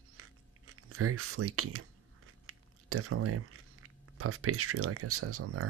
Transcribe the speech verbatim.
Very flaky. Definitely puff pastry, like it says on there.